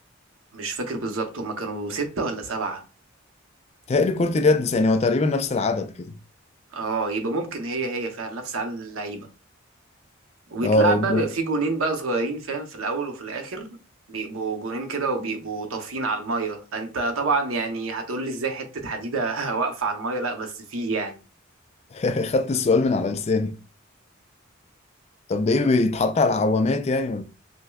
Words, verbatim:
مش فاكر بالظبط، هما كانوا ستة ولا سبعة. تهيألي كرة اليد يعني هو تقريبا نفس العدد كده. اه يبقى ممكن هي هي فعلا نفس عدد اللعيبة. اه وبيتلعب بقى، بيبقى في جونين بقى صغيرين فاهم، في الأول وفي الآخر بيبقوا جونين كده، وبيبقوا طافين على المية. انت طبعا يعني هتقول لي ازاي حتة حديدة واقفة على المية، لا بس فيه يعني. خدت السؤال من على لساني. طب ده ايه بيتحط على عوامات يعني ولا؟